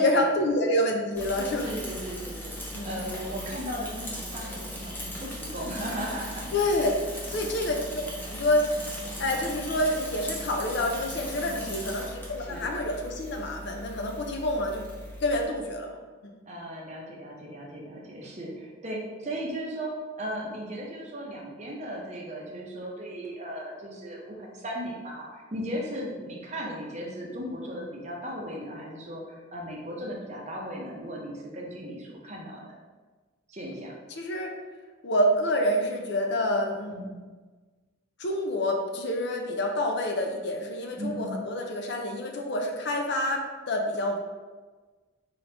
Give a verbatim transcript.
接上肚子这个问题了，是不是？呃，我看到的对，所以这个说，哎，就是说也是考虑到这个现实问题，可能可能还会惹出新的麻烦，那可能不提供了就根源杜绝了。嗯。呃，了解了解了解了解，是，对，所以就是说，呃，你觉得就是说两边的这个就是说对，呃，就是无痕山林嘛哈，你觉得是你看了，你觉得是中国做的比较到位呢，还是说呃美国做的比较到位呢？如果你是根据你所看到的现象，其实我个人是觉得，嗯，中国其实比较到位的一点，是因为中国很多的这个山林，因为中国是开发的比较